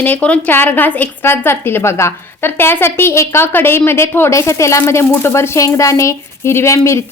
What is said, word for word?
जेणेकरून चार घास एक्स्ट्रा जातील बघा। तर त्यासाठी एका कढईमध्ये थोड्याशा तेलामध्ये मूठभर शेंगदाणे, हिरव्या मिरची